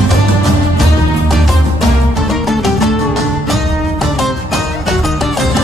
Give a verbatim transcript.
(no speech)